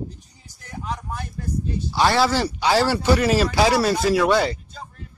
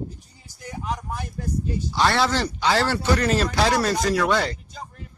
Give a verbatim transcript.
Did you stay out of my investigation? I haven't, I haven't put any impediments in your way.